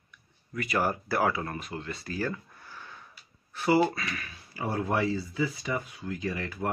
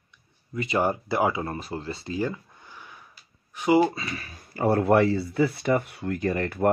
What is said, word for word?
which are the autonomous obviously here. So our y is this stuff, so we can write y